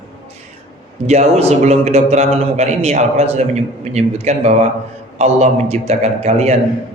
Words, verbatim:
Jauh sebelum kedokteran menemukan ini, Al-Quran sudah menyebutkan bahwa Allah menciptakan kalian